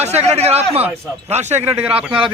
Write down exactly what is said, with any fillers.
రాజశేఖర రెడ్డి గారి ఆత్మ రాజశేఖర రెడ్డి గారి ఆత్మ